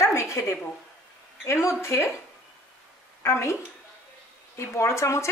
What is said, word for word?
মেখে দেব। এর মধ্যে আমি এই বড় চামচে